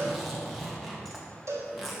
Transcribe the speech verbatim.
(no speech)